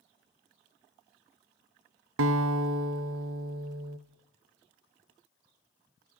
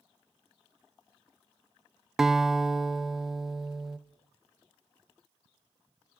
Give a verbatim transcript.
(no speech)